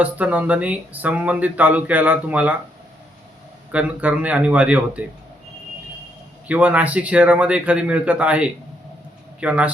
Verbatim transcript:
हस्त नोंदणी संबंधित तालुक्याला तुम्हाला करणे अनिवार्य होते. किंवा नाशिक शहरामध्ये एखादी मिळकत आहे किंवा नाशिक